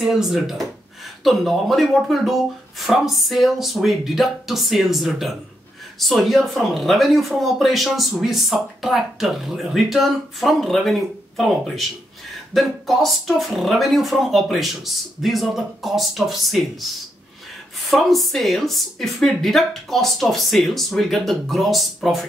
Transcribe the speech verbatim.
sales return. So normally what we'll do, from sales we deduct sales return. So here from revenue from operations we subtract return from revenue from operation. Then cost of revenue from operations, these are the cost of sales. From sales, if we deduct cost of sales, we'll get the gross profit.